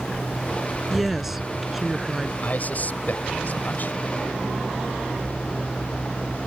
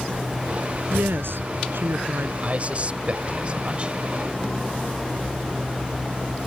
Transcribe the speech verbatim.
Yes, she replied. I suspected as much.